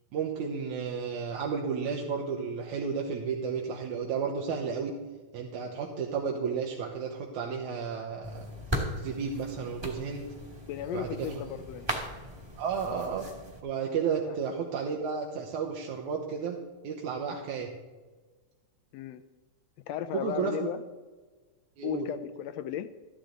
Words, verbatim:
ممكن آه، اعمل جلاش برضو الحلو ده في البيت، ده بيطلع حلو قوي، ده برضو سهل قوي. انت هتحط طبقة جلاش، بعد كده تحط عليها زبيب مثلا وجوز هند. بنعمله في بعد كده البيت ده تحط برضه هنا. اه اه اه وبعد كده تحط عليه بقى، تسقسه بالشربات كده، يطلع بقى حكاية. امم انت عارف انا ممكن بعمل ايه كنافة. بقى؟ قول يقول. كمل. كنافه بالايه؟